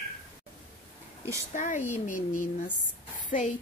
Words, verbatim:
Está aí, meninas, feito